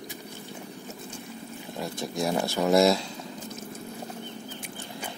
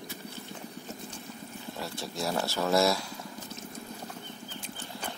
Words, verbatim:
rezeki anak soleh.